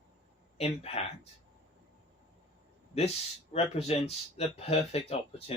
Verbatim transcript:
impact. This represents the perfect opportunity